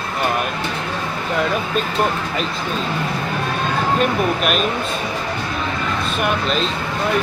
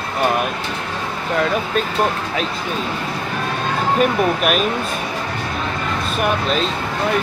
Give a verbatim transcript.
Alright, fair enough. Big Book H D. Pinball games, sadly, very